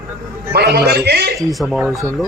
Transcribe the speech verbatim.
అన్నారు. ఈ సమావేశంలో